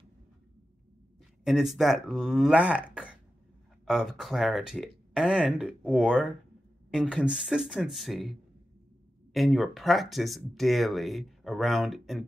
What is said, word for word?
And it's that lack of clarity and or inconsistency in your practice daily around